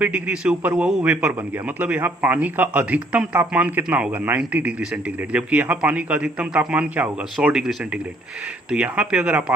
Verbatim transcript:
Degree से ऊपर हुआ वो वेपर बन गया। मतलब यहाँ पानी का अधिकतम तापमान कितना होगा, नब्बे डिग्री सेंटीग्रेड, जबकि यहाँ पानी का अधिकतम तापमान क्या होगा, सौ डिग्री सेंटीग्रेड। तो यहाँ पे अगर आप